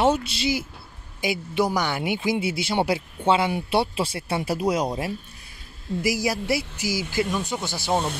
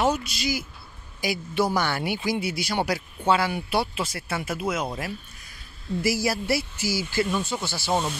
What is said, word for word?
Oggi e domani, quindi diciamo per quarantotto settantadue ore, degli addetti che non so cosa sono,